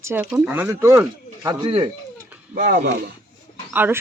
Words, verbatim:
এখন আমাদের তোল খাচ্ছি যে বাহ বাহ বাহ আরো